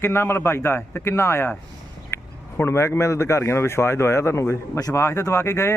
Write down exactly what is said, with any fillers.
ਕਿੰਨਾ ਮਤਲਬ ਬਚਦਾ ਹੈ ਤੇ ਕਿੰਨਾ ਆਇਆ ਹੈ? ਹੁਣ ਮਹਿਕਮੇ ਦੇ ਅਧਿਕਾਰੀਆਂ ਨੇ ਵਿਸ਼ਵਾਸ ਦਵਾਇਆ ਤੁਹਾਨੂੰ? ਕੋਈ ਵਿਸ਼ਵਾਸ ਤੇ ਦਵਾ ਕੇ ਗਏ।